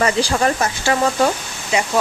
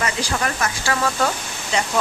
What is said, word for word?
বাজে সকাল পাঁচটা মতো। দেখো